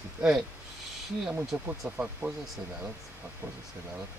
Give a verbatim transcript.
Ei, și am început să fac poze, să le arăt, să fac poze, să le arăt.